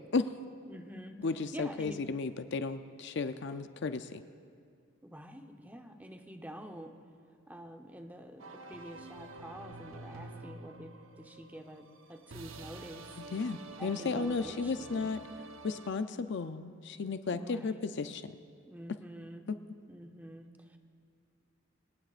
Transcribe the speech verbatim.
Mhm. Which is so Yeah, and if crazy to me, but they don't share the common courtesy. Right, yeah, and if you don't, um, and the the previous child calls and they're asking, "Well, did did she give a a two-week notice?" Yeah, and say, "Oh, no, she was Acknowledge not responsible. She neglected her Right. position." Mhm. Mhm.